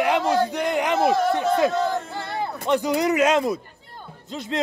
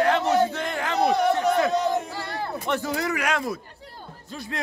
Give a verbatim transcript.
العمود العمود. غنزويرو العمود جوج بيهم.